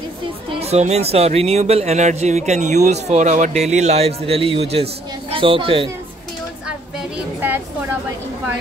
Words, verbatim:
So means uh, renewable energy we can use for our daily lives, daily uses. Yes. So okay. Fossil fuels are very bad for our environment.